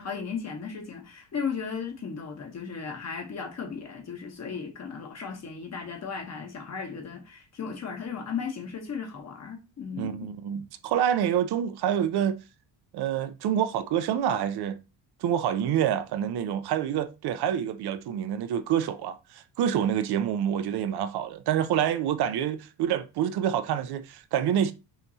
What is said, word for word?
好几年前的事情，那时候觉得挺逗的，就是还比较特别，就是所以可能老少咸宜，大家都爱看，小孩儿也觉得挺有趣儿。他这种安排形式确实好玩儿。嗯，嗯，后来那个中还有一个呃中国好歌声啊，还是中国好音乐啊，反正那种还有一个对，还有一个比较著名的，那就是歌手啊，歌手那个节目我觉得也蛮好的，但是后来我感觉有点不是特别好看的是，感觉那